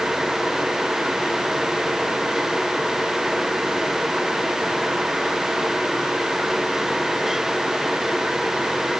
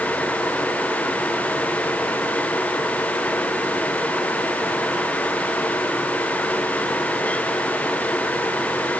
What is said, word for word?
(no speech)